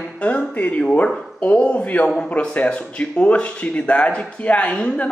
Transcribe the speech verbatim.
anterior houve algum processo de hostilidade que ainda